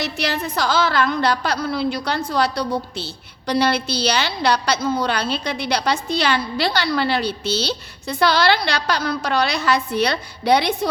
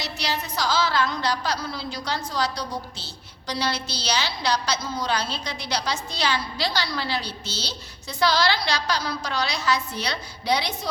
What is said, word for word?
Penelitian seseorang dapat menunjukkan suatu bukti. Penelitian dapat mengurangi ketidakpastian. Dengan meneliti, seseorang dapat memperoleh hasil dari suatu